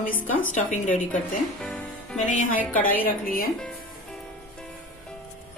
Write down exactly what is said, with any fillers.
हम इसका stuffing ready करते हैं। मैंने यहाँ एक कढ़ाई रख ली है।